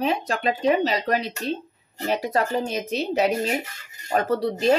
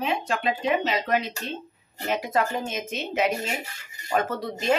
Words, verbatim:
मैं चॉकलेट के मेल्ट कर निচ্ছি। আমি একটা চকলেট নিয়েছি ডেয়ারি মিল্ক অল্প দুধ দিয়ে